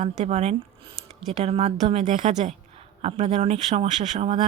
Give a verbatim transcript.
জানতে পারেন, যেটার মাধ্যমে দেখা যায় আপনাদের অনেক সমস্যার সমাধান